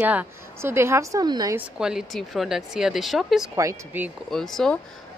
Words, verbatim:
Yeah, so they have some nice quality products here. The shop is quite big also.